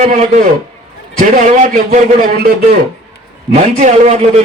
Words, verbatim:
మనకు చెడు అలవాట్లు ఎవ్వరు కూడా ఉండొద్దు, మంచి అలవాట్లతో